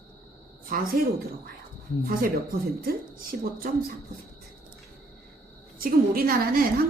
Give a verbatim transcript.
과세로 들어가요. 음. 과세 몇 퍼센트? 십오 점 사 퍼센트. 지금 우리나라는